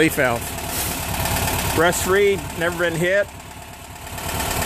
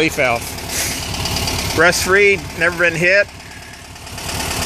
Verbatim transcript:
Leaf valve. Rust free, never been hit.